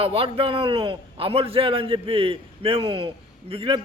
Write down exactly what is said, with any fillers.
వాగ్దానాలను అమలు చేయాలని చెప్పి మేము విజ్ఞప్తి